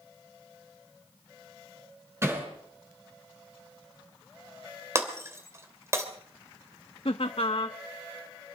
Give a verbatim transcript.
Ha ha ha.